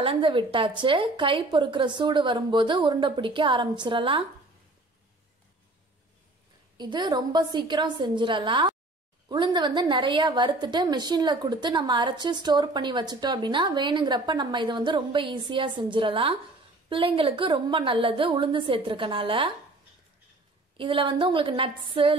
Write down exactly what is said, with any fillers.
கலந்து விட்டாச்சு. கை பொறுக்கிற சூடு வரும்போது உருண்டை பிடிக்க ஆரம்பிச்சிடலாம். இது ரொம்ப சீக்கிரம் செஞ்சிடலாம். உளுந்து வந்து நிறைய வறுத்துட்டு மிஷின்ல கொடுத்து நம்ம அரைச்சு ஸ்டோர் பண்ணி வச்சுட்டோம் அப்படின்னா வேணுங்கிறப்ப நம்ம இதை வந்து ரொம்ப ஈஸியா செஞ்சிடலாம். பிள்ளைங்களுக்கு ரொம்ப நல்லது உளுந்து சேர்த்திருக்கனால. இதுல வந்து உங்களுக்கு நட்ஸ்